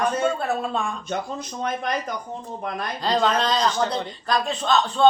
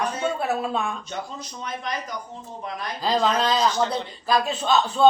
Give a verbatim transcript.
যখন সময় পায় তখন ও বানায়। হ্যাঁ বানায়। আমাদের কালকে